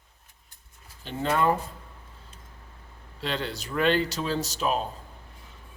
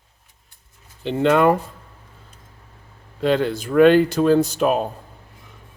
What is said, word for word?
And now that it is ready to install.